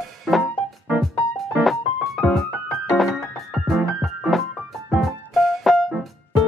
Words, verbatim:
(no speech)